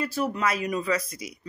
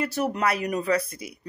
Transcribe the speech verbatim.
YouTube My University.